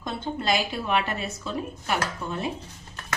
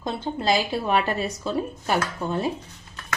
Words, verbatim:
కొంచెం light water వేసుకొని కలుపుకోవాలి.